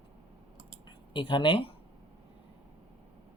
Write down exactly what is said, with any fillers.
এখানে